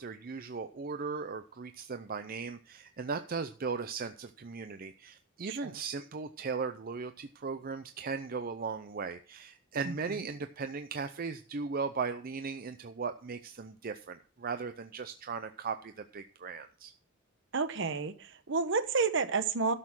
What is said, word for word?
their usual order or greets them by name, and that does build a sense of community. Even Sure. simple tailored loyalty programs can go a long way, and many Hmm. independent cafes do well by leaning into what makes them different rather than just trying to copy the big brands. Okay. Well, let's say that a small